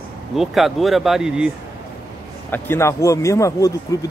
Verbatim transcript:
Locadora Bariri. Aqui na rua, mesma rua do Clube